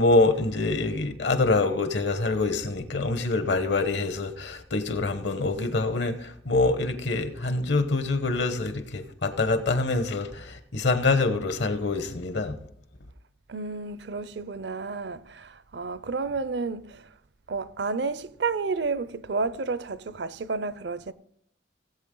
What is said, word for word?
뭐 이제 여기 아들하고 제가 살고 있으니까 음식을 바리바리 해서 또 이쪽으로 한번 오기도 하고, 뭐 이렇게 한 주, 두 주 걸려서 이렇게 왔다 갔다 하면서 이산가족으로 살고 있습니다. 음, 그러시구나. 어, 그러면은 어, 아내 식당 일을 이렇게 도와주러 자주 가시거나 그러진